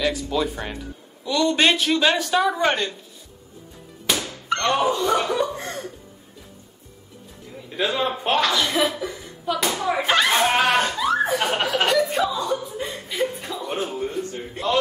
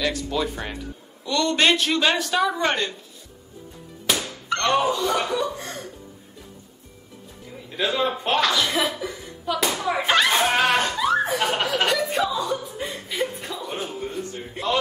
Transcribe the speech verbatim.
ex-boyfriend. Ooh, bitch, you better start running. Oh! It doesn't want to pop. Pop the heart. Ah. It's cold. It's cold. What a loser. Oh,